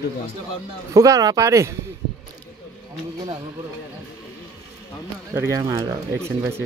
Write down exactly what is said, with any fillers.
फुका पारी एकछिनपछि